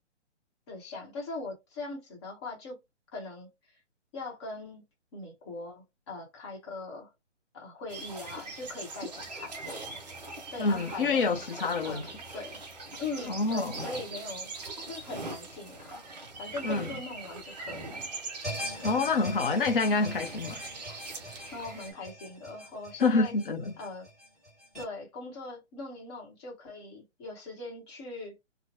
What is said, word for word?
的像，但是我这样子的话，就可能要跟美国呃开个呃会议啊，就可以再讲他的。嗯，因为有时差的问题。对，嗯，哦、所以没有，就是很弹性啊，反正工作弄完就可以。哦，那很好啊，那你现在应该很开心吧？哦，蛮开心的。我现在真的呃，对，工作弄一弄就可以有时间去